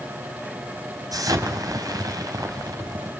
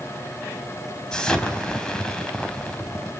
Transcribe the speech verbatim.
(no speech)